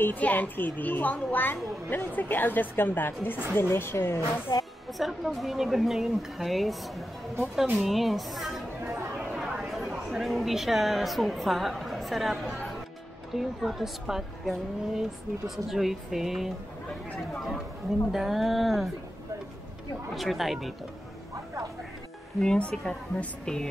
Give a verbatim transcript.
A T N T V. You want one? No, it's okay. I'll just come back. This is delicious. Okay. Masarap ng vinegar na yun, guys. Oh, tamis. Parang hindi siya suka. Sarap. Ito yung photo spot, guys. Dito sa Joy Fair. Ganda. Picture tayo dito. Ito yung sikat na stair.